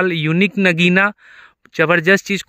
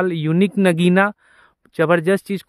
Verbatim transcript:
unique Nagina, ज़बरदस्त चीज़